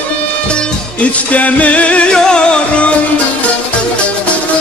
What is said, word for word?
İstemiyorum